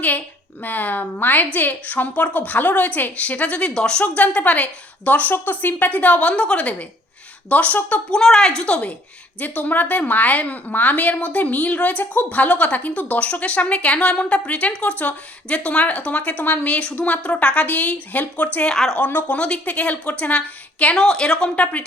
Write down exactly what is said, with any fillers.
মায়ের যে সম্পর্ক ভালো রয়েছে সেটা যদি দর্শক জানতে পারে, দর্শক তো সিম্প্যাথি দেওয়া বন্ধ করে দেবে, দর্শক তো পুনরায় জুতোবে যে তোমাদের মায়ের মা মেয়ের মধ্যে মিল রয়েছে, খুব ভালো কথা, কিন্তু দর্শকের সামনে কেন এমনটা প্রিটেন্ড করছো যে তোমার তোমাকে তোমার মেয়ে শুধুমাত্র টাকা দিয়েই হেল্প করছে আর অন্য কোনো দিক থেকে হেল্প করছে না, কেন এরকমটা